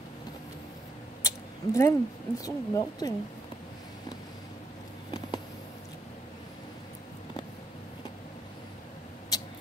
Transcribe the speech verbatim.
Then it's all melting.